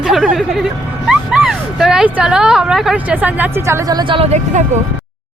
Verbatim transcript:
তো গাইস চলো আমরা এখন স্টেশন যাচ্ছি, চলো চলো চলো দেখতে থাকো।